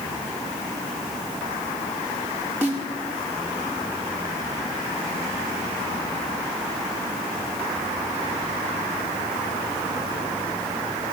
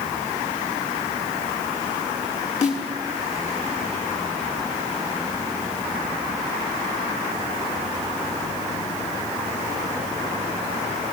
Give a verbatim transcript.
(no speech)